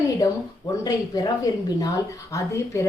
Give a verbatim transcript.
ஒன்றை பெற விரும்பினால் அது பெற